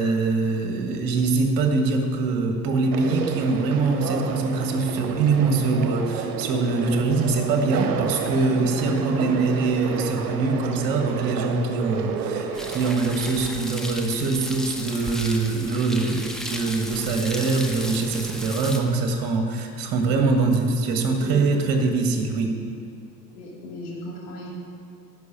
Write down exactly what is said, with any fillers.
Euh, j'hésite pas de dire que pour les pays qui ont vraiment cette concentration sur, uniquement sur, euh, sur le, le tourisme, c'est pas bien parce que si un problème est survenu comme ça, donc les gens qui ont, qui ont leur, source, leur seule source de, de, de, de salaire, de richesse, et cetera, donc ça seront, seront vraiment dans une situation très très difficile, oui.